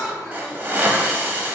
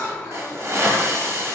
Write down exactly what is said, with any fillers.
(no speech)